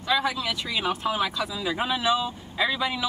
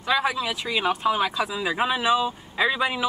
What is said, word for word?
Started hugging a tree, and I was telling my cousin they're gonna know, everybody knows